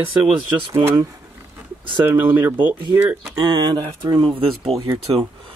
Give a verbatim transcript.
Yes, it was just one seven millimeter bolt here, and I have to remove this bolt here too.